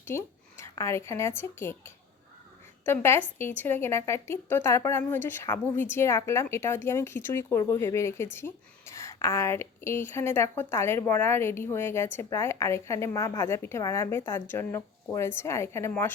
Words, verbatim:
মিষ্টি আর এখানে আছে কেক। তো ব্যাস এই ছিল কেনাকাটি। তো তারপর আমি হচ্ছে সাবু ভিজিয়ে রাখলাম, এটাও দিয়ে আমি খিচুড়ি করব ভেবে রেখেছি। আর এইখানে দেখো তালের বড়া রেডি হয়ে গেছে প্রায়, আর এখানে মা ভাজা পিঠে বানাবে তার জন্য করেছে। আর এখানে মশলা